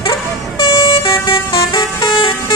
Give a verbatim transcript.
(no speech)